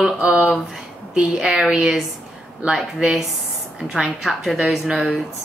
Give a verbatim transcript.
of the areas like this and try and capture those nodes